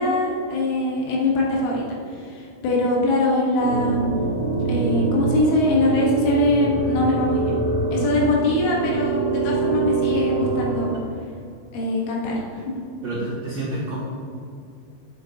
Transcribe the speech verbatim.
eh, es mi parte favorita. Pero claro, en la, eh, ¿cómo se dice? En las redes sociales no me va muy bien. Eso desmotiva, pero de todas formas me sigue gustando eh, cantar. Pero te, te sientes